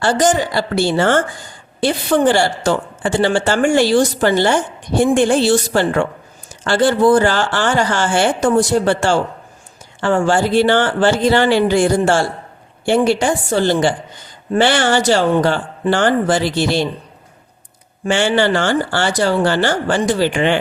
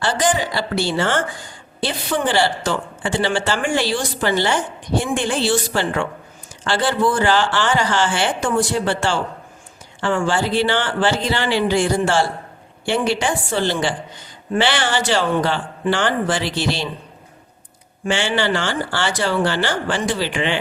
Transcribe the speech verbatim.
அகர் அப்படின்னா இஃப்ங்கிற அர்த்தம். அது நம்ம தமிழில் யூஸ் பண்ணல, ஹிந்தியில் யூஸ் பண்ணுறோம். அகர் वो ரா ஆ ரஹா है तो मुझे बताओ. அவன் வருகினா வருகிறான் என்று இருந்தால் என்கிட்ட சொல்லுங்க. मैं आ जाऊंगा, நான் வருகிறேன். मैंना நான், आ जाऊंगाना வந்து விடுறேன்.